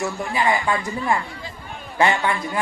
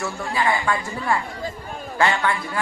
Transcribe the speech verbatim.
Contohnya kayak panjenengan, kayak panjenengan